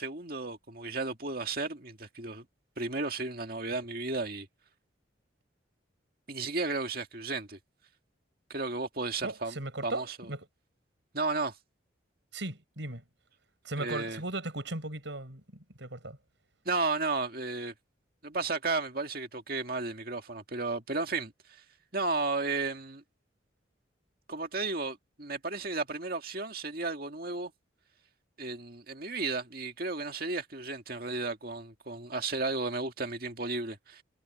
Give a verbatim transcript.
segundo como que ya lo puedo hacer, mientras que lo primero sería una novedad en mi vida y, y ni siquiera creo que sea excluyente. Creo que vos podés ser Oh, ¿se fam- me cortó? famoso. Me co- No, no. sí, dime. Se me cor- eh, Justo te escuché un poquito entrecortado. no, no. Eh, lo que pasa acá, me parece que toqué mal el micrófono, pero, pero en fin. No, em, como te digo, me parece que la primera opción sería algo nuevo en, en mi vida y creo que no sería excluyente en realidad con, con hacer algo que me gusta en mi tiempo libre.